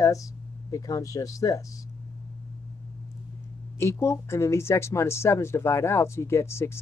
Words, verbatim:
this becomes just this. Equal, and then these x minus sevens divide out, so you get six